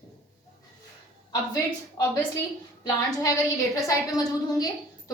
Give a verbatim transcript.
अपविड्स obviously plant जो है अगर ये लेटरल साइड पे मौजूद होंगे